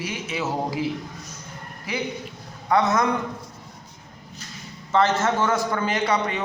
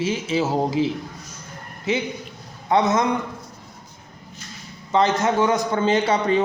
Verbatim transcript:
ही ए होगी। ठीक, अब हम पाइथागोरस प्रमेय का प्रयोग